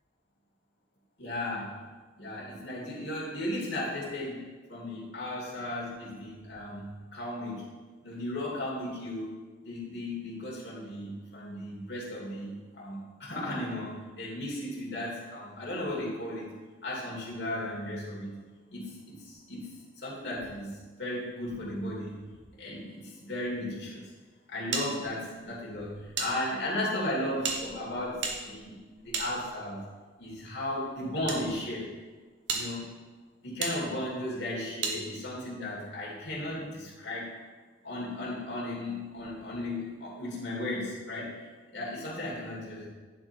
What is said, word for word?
Yeah, it's like the, the the only thing I've tested from the Hausas is the um cow milk. You know, the raw cow milk you they, they, they got from the from the breast of the um animal. They mix it with that um I don't know what they call it. Add some sugar and rest of it. It's it's it's something that is very good for the body and it's very nutritious. I love that that a lot. And another stuff I love about the the Hausas is how the bond they share. You know, the kind of bond those guys share is something that I cannot describe on on on a, on on a, with my words, right? Yeah, it's something I cannot just.